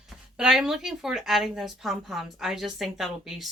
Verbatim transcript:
But I am looking forward to adding those pom-poms. I just think that'll be